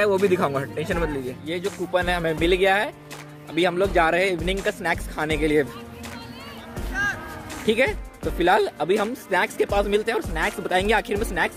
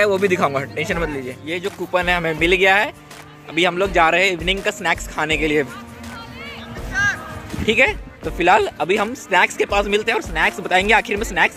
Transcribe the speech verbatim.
वो भी दिखाऊंगा, टेंशन मत लीजिए। ये जो कूपन है हमें मिल गया है, अभी हम लोग जा रहे हैं इवनिंग का स्नैक्स खाने के लिए, ठीक है। तो फिलहाल अभी हम स्नैक्स के पास मिलते हैं और स्नैक्स बताएंगे आखिर में स्नैक्स